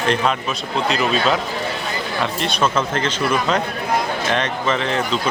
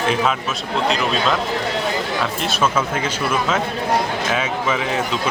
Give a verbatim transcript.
এই হাট বসে প্রতি রবিবার আর কি, সকাল থেকে শুরু হয় একবারে দুপুর